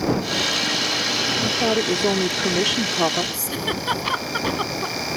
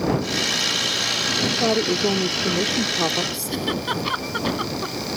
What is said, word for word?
I thought it was only commission products.